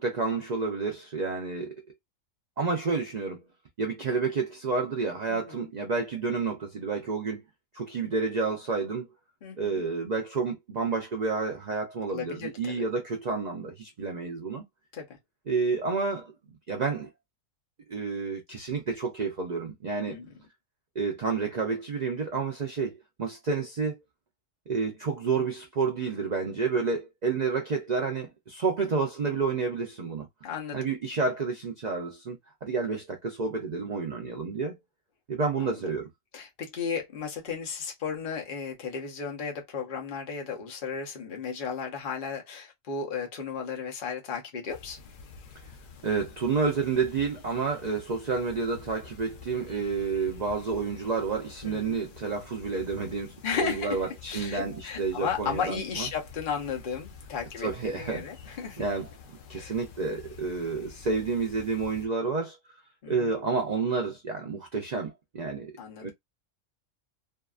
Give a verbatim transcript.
kalmış olabilir. Yani ama şöyle düşünüyorum, ya bir kelebek etkisi vardır ya, Hı hı. hayatım ya belki dönüm noktasıydı. Belki o gün çok iyi bir derece alsaydım, Hı hı. eee, belki çok bambaşka bir hay hayatım olabilirdi. Olabilirdi İyi tabii. ya da kötü anlamda, hiç bilemeyiz bunu. Tabii. Eee, ama ya ben, eee, kesinlikle çok keyif alıyorum. Yani, Hımm. eee, tamam rekabetçi biriyimdir ama mesela şey, masa tenisi, eee, çok zor bir spor değildir bence. Böyle eline raket ver, hani, Hı sohbet hı. havasında bile oynayabilirsin bunu. Hani, Anladım. bir iş arkadaşını çağırırsın, "Hadi gel beş dakika sohbet edelim, oyun oynayalım." diye. E, ben bunu da Anladım. seviyorum. Peki, masa tenisi sporunu, eee, televizyonda ya da programlarda ya da uluslararası me mecralarda hâlâ bu, eee, turnuvaları vs. takip ediyor musun? Eee, turnuva özelinde değil ama, eee, sosyal medyada takip ettiğim, eee, bazı oyuncular var. Hı hı. İsimlerini telaffuz bile edemediğim s oyuncular var. Çin'den, işte, Ama ama iyi Japonya'dan iş falan. yaptığını anladım, E, takip tabii. ettiğine göre. Yani, kesinlikle, eee, sevdiğim, izlediğim oyuncular var, Hı eee, hı. ama onlar yani muhteşem. Yani, ö Anladım.